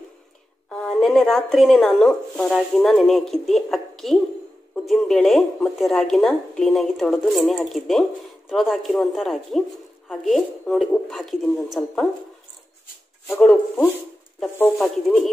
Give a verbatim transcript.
ನೆನ್ನೆ ರಾತ್ರಿನೇ ನಾನು ರಾಗಿನ ನೆನೆ ಹಾಕಿದ್ದೆ. ಅಕ್ಕಿ, ಉದ್ದಿನಬೇಳೆ ಮತ್ತು ರಾಗಿನ ಕ್ಲೀನಾಗಿ ತೊಳೆದು ನೆನೆ ಹಾಕಿದ್ದೆ. ತೊಳೆದು ಹಾಕಿರುವಂಥ ರಾಗಿ. ಹಾಗೆ ನೋಡಿ ಉಪ್ಪು ಹಾಕಿದ್ದೀನಿ, ಒಂದು ಸ್ವಲ್ಪ ಅಗಳು ಉಪ್ಪು, ದಪ್ಪ ಉಪ್ಪು ಹಾಕಿದ್ದೀನಿ.